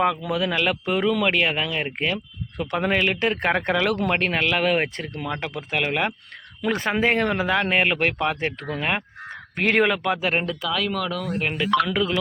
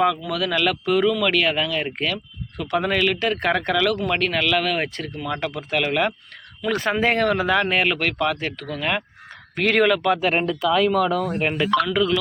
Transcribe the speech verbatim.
பார்க்கும்போது நல்ல பெரும் மடியாக தாங்க இருக்குது. ஸோ பதினேழு லிட்டர் கறக்கிற அளவுக்கு மடி நல்லாவே வச்சுருக்கு மாட்டை பொறுத்த அளவில். உங்களுக்கு சந்தேகம் இருந்தால் நேரில் போய் பார்த்து எடுத்துக்கோங்க. வீடியோவில் பார்த்த ரெண்டு தாய் மாடும் ரெண்டு கன்றுகளும்